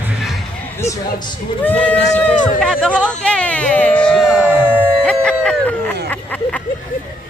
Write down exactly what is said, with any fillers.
Mister Alex scored the point. Got the whole game.